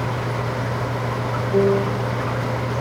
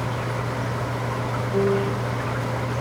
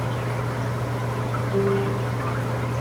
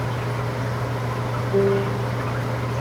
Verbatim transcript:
(no speech)